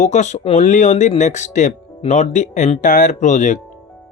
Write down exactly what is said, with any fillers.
Focus only on the next step, not the entire project.